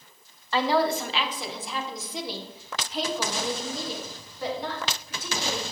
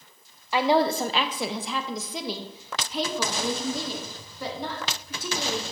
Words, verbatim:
I know that some accident has happened to Sydney. Painful and inconvenient, but not particularly